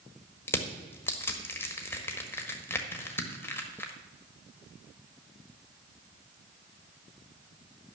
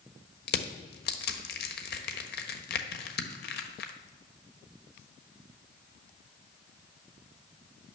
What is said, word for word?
(no speech)